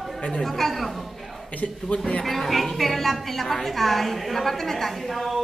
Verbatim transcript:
No cal rojo. Ese tubo de pero, eh, pero en, la, en la parte, ay, en la parte metálica.